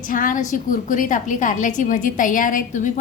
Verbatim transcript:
छान अशी कुरकुरीत आपली कारल्याची भजी तयार आहे. तुम्ही